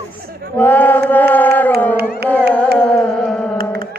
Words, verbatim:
wabarakatuh.